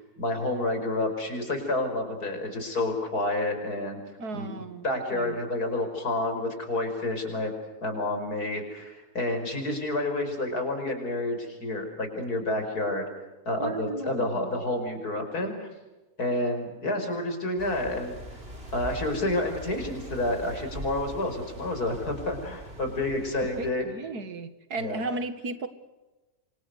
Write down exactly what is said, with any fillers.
my home where I grew up, she just like fell in love with it. It's just so quiet, and mm. backyard we had like a little pond with koi fish that my, my mom made. And she just knew right away, she's like, I want to get married here, like in your backyard uh, of, the, of the, the home you grew up in. And yeah, so we're just doing that. And uh, actually we're sending out invitations to that actually tomorrow as well. So tomorrow's a, a big, exciting day. And yeah. How many people